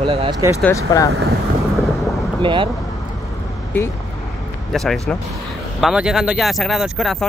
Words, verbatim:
Colega, es que esto es para mear y ya sabéis, ¿no? Vamos llegando ya a Sagrados Corazones.